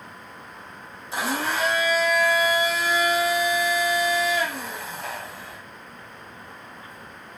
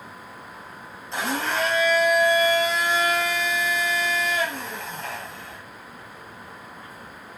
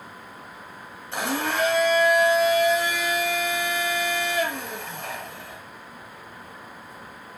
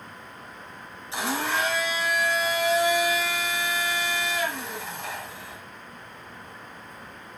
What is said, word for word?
(no speech)